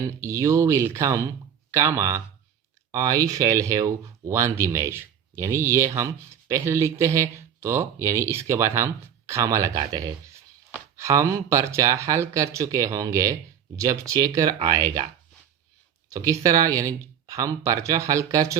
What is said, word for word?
you will come, comma, I shall have won the match। यानी ये हम पहले लिखते हैं तो यानी इसके बाद हम खामा लगाते हैं। हम पर्चा हल कर चुके होंगे जब चेकर आएगा। तो किस तरह, यानी हम पर्चा हल कर चुके